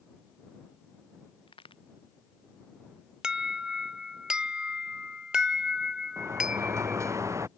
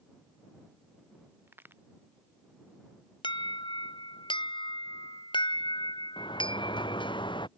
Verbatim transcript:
(no speech)